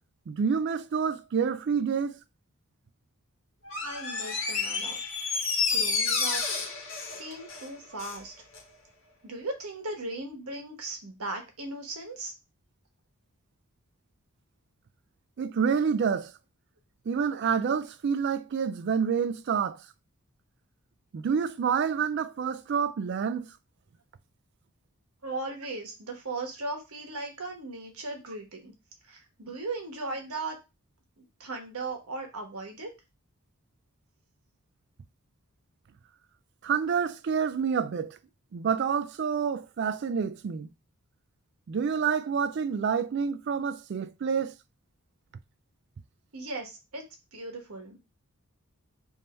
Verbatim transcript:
Do you miss those carefree days? I miss them a lot. Growing up came too fast. Do you think the rain brings back innocence? It really does. Even adults feel like kids when rain starts. Do you smile when the first drop lands? Always. The first drop feel like a nature greeting. Do you enjoy the thunder or avoid it? Thunder scares me a bit, but also fascinates me. Do you like watching lightning from a safe place? Yes, it's beautiful.